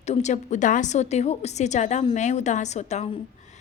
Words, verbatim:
तुम जब उदास होते हो उससे ज़्यादा मैं उदास होता हूँ।